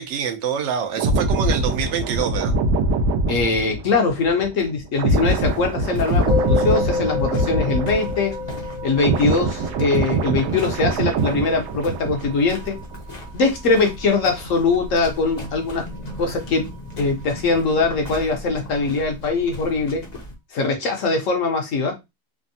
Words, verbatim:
King en todos lados. Eso fue como en el dos mil veintidós, ¿verdad? Eh, claro, finalmente el, el diecinueve se acuerda hacer la nueva constitución, se hacen las votaciones el veinte, el veintidós, eh, el veintiuno se hace la, la primera propuesta constituyente de extrema izquierda absoluta, con algunas cosas que eh, te hacían dudar de cuál iba a ser la estabilidad del país, horrible. Se rechaza de forma masiva